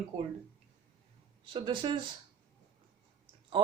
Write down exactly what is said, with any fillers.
cold. So this is